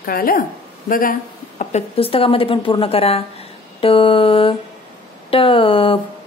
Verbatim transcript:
कळलं? बघा आपल्या पुस्तकामध्ये पण पूर्ण करा. ट ट